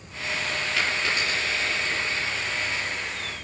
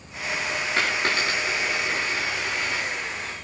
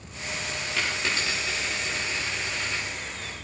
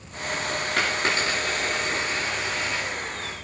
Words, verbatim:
(no speech)